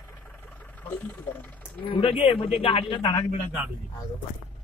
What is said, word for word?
पुढे घे म्हणजे गाडीला धडाक बिडाक काढू दे.